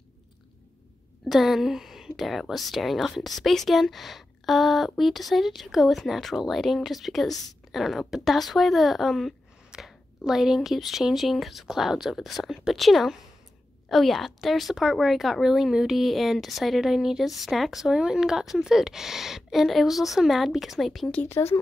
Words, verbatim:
Then there I was staring off into space again. Uh, we decided to go with natural lighting just because, I don't know, but that's why the um lighting keeps changing because of clouds over the sun. But you know, oh yeah, there's the part where I got really moody and decided I needed a snack, so I went and got some food. And I was also mad because my pinky doesn't